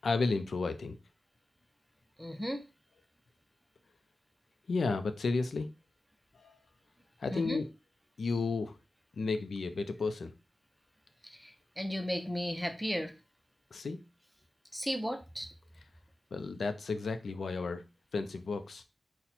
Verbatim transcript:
I will improve, I think. Mm-hmm. Yeah, but seriously, I Mm-hmm. think you make me a better person. And you make me happier. See? See what? Well, that's exactly why our friendship works.